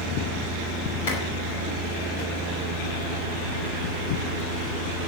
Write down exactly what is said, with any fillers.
(no speech)